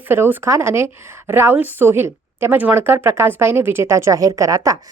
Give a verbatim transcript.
ફિરોઝ ખાન અને રાહુલ સોહિલ તેમજ વણકર પ્રકાશભાઈને વિજેતા જાહેર કરાતા